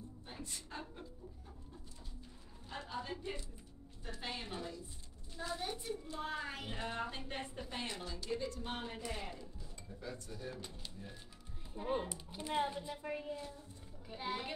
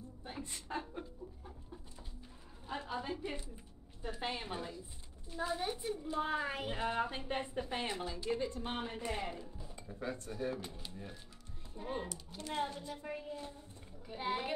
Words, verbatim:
don't think so. I, I think this is the family's. No, this is mine. No, I think that's the family. Give it to Mom and Daddy. If that's a heavy one, yeah. Whoa. Can I open it for you? Okay.